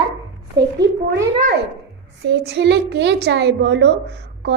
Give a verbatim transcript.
সে কি পড়ে নয়? সে ছেলে কে চায় বলো?